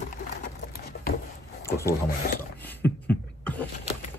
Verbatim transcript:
ごちそうさまでした。